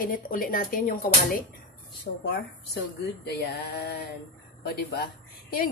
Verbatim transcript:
Init ulit natin yung kawali. So far, so good. Ayan. O, diba? Yung